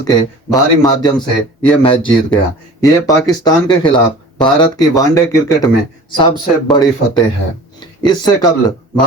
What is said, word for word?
के भारी माध्यम से ये मैच जीत गया। ये पाकिस्तान के खिलाफ भारत की वनडे क्रिकेट में सबसे बड़ी फतेह है। इससे कबल